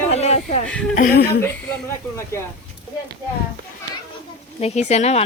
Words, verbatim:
দেখিছে না।